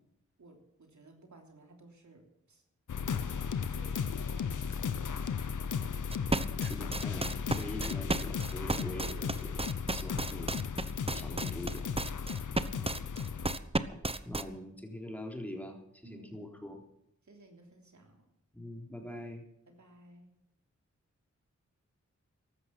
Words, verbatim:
我我觉得不管怎么样，它都是。那我们今天就来到这里吧，谢谢你听我说。谢谢你的分享。嗯，拜拜。拜拜。